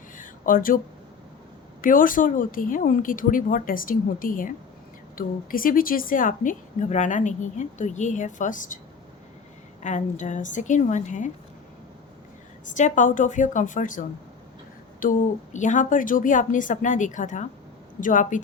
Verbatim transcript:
और जो pure soul होती हैं उनकी थोड़ी बहुत टेस्टिंग होती है, तो किसी भी चीज़ से आपने घबराना नहीं है। तो ये है फर्स्ट। एंड सेकेंड वन है step out of your comfort zone. तो यहाँ पर जो भी आपने सपना देखा था, जो आप